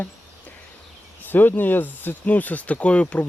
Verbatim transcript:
Сьогодні я зіткнувся з такою проблемою.